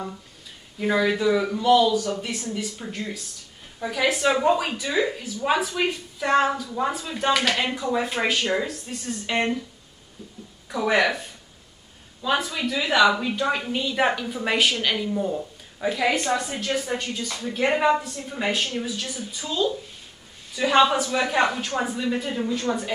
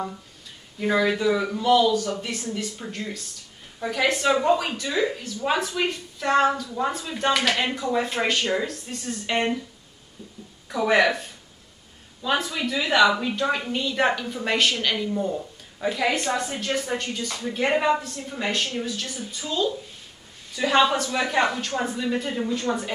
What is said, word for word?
um, you know, the moles of this and this produced. Okay, so what we do is once we've found, once we've done the N C O F ratios, this is N C O F, once we do that, we don't need that information anymore. Okay, so I suggest that you just forget about this information. It was just a tool to help us work out which one's limited and which one's